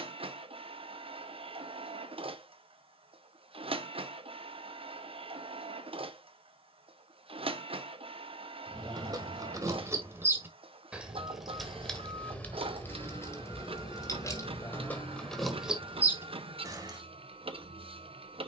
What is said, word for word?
(no speech)